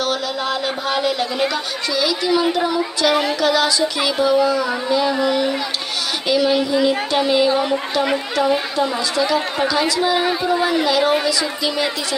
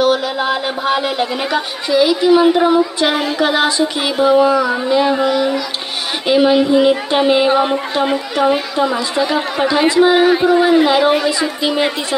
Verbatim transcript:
लाल भाल लगने का शेति मंत्र मुच्चरण कदा सुखी भवाम्यहम् एमं हि नित्यमेव मुक्त मुक्त मुक्तमस्तक पठन् स्मरण कुर्वन् नरो विशुद्धिमेति